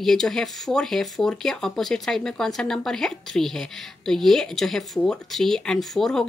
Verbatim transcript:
ये जो है फोर है, फोर के ऑपोजिट साइड में कौन सा नंबर है, थ्री है, तो ये जो है फोर, थ्री एंड फोर हो